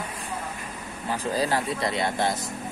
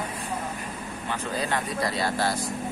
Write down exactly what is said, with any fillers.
Masuknya nanti dari atas.